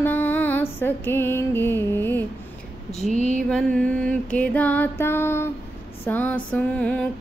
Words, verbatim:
ना सकेंगे। जीवन के दाता सांसों